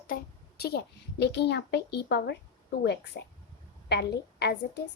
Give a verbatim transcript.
सकता है, ठीक है। लेकिन यहाँ पे ई पावर टू एक्स है, पहले एज इट इज़